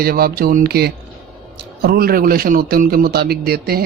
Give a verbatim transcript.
जवाब जो उनके रूल रेगुलेशन होते हैं उनके मुताबिक देते हैं।